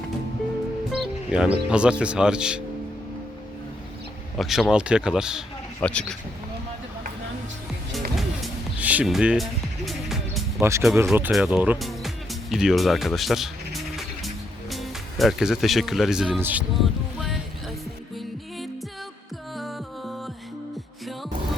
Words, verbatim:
Yani pazartesi hariç akşam altıya kadar açık. Şimdi başka bir rotaya doğru gidiyoruz arkadaşlar. Herkese teşekkürler izlediğiniz için.